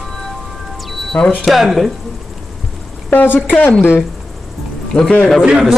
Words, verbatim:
How much time? Candy. That's a candy. Okay. No,